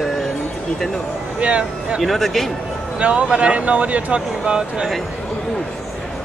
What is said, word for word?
Uh, Nintendo. Yeah, yeah. You know the game? No, but no? I know what you're talking about. Uh, okay. Ooh, ooh.